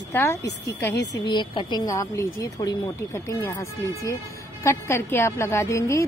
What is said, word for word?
इसकी कहीं से भी एक कटिंग आप लीजिए, थोड़ी मोटी कटिंग यहाँ से लीजिए, कट करके आप लगा देंगे